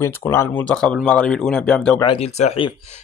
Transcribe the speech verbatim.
وين تكون على المنتخب المغربي الأولمبي غنبداو بعديل سحيف